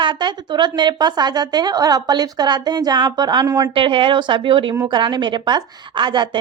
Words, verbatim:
आता है तो तुरंत मेरे पास आ जाते हैं और अपर लिप्स कराते हैं, जहाँ पर अनवांटेड हेयर और सभी वो रिमूव कराने मेरे पास आ जाते हैं।